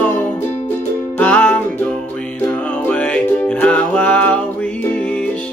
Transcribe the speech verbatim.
I'm going away, and how I wish